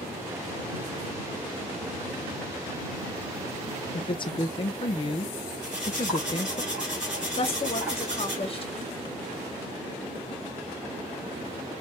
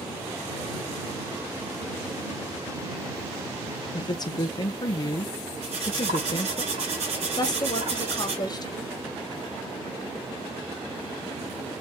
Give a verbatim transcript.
If it's a good thing for you, it's a good thing for you. Thus the work is accomplished.